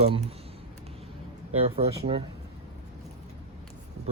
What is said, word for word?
Um, air freshener.